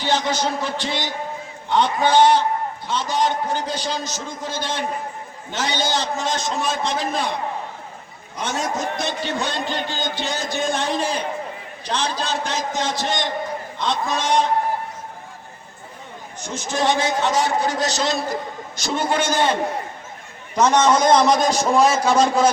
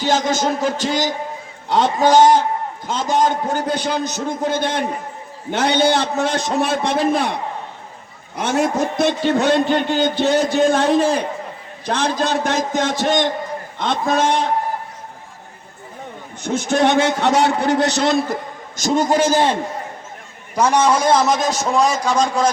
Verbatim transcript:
আকর্ষণ করছি, আপনারা খাবার পরিবেশন শুরু করে দেন, নাইলে আপনারা সময় পাবেন না। আমি প্রত্যেকটি ভলেন্টিয়ারকে যে যে লাইনে যার যার দায়িত্বে আছে আপনারা সুষ্ঠুভাবে খাবার পরিবেশন শুরু করে দেন, তা না হলে আমাদের সময় কাভার করা